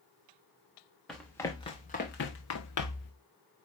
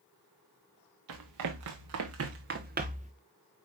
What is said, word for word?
(no speech)